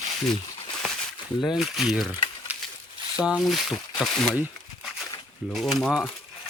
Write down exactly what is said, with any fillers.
นี่แรงเกียร์สร้างตุกตักไหมหรือว่ามา